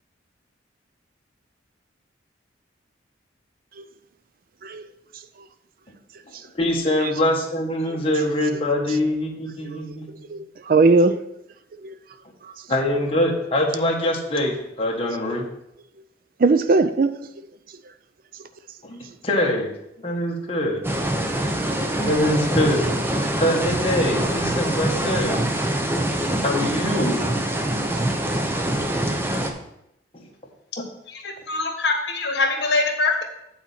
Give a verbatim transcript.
Peace and blessings, everybody. How are you? I am good. How did you like yesterday, uh, Donna Marie? It was good. Yeah. Okay, that is good. That is good. Uh, hey, hey, peace and blessings. How are you? How are you? Happy belated birthday.